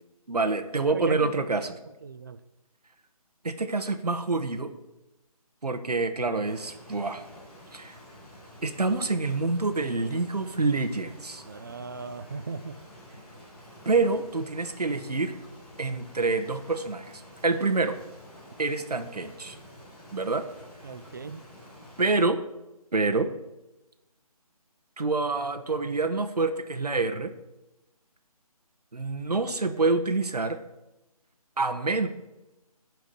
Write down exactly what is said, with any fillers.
Vale, te voy a poner otro caso. Ok, dale. Este caso es más jodido porque, claro, es... buah. Estamos en el mundo de League of Legends, Ah, pero tú tienes que elegir entre dos personajes. El primero, eres Tankage, ¿verdad? ok. Pero, pero, tu, ah, tu habilidad más fuerte, que es la R, no se puede utilizar a menos